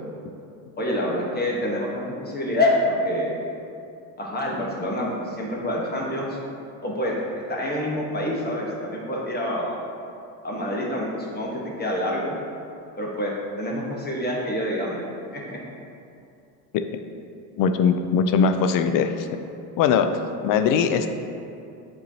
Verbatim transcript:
Oye, la verdad es que tenemos tantas posibilidades porque, ajá, el Barcelona siempre juega Champions, o pues está en un mismo país, ¿sabes? También puedes ir a, a Madrid, aunque supongo que te queda largo, pero pues tenemos posibilidades que yo digamos. Mucho, mucho más posibilidades. Bueno, Madrid es